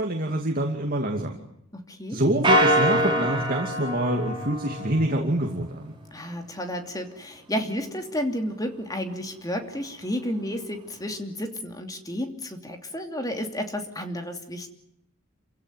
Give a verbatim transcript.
verlängere sie dann immer langsamer. Okay. So wird es nach und nach ganz normal und fühlt sich weniger ungewohnt an. Ah, toller Tipp. Ja, hilft es denn dem Rücken eigentlich wirklich, regelmäßig zwischen Sitzen und Stehen zu wechseln oder ist etwas anderes wichtig?